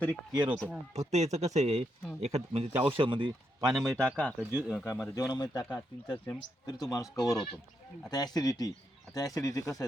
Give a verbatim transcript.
तरी क्लिअर होतो. फक्त याचं कसं आहे एखाद म्हणजे त्या औषध मध्ये पाण्यामध्ये टाका का ज्यू काय माझ्या जेवणामध्ये टाका तीन चार सेम तरी तो माणूस कव्हर होतो. आता ऍसिडिटी आता ऍसिडिटी कसं आहे